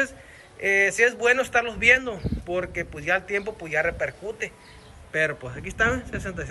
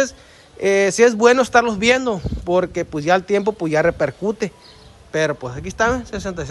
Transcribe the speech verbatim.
Eh, sí es bueno estarlos viendo porque pues ya el tiempo pues ya repercute. Pero pues aquí está, sesenta y seis.